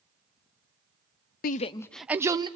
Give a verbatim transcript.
leaving, and you'll